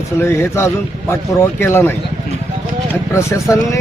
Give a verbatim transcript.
हेचा अजून पाठपुरावा केला नाही आणि प्रशासनाने